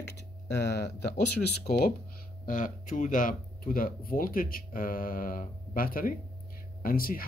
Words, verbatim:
uh, the oscilloscope uh, to the to the voltage uh, battery and see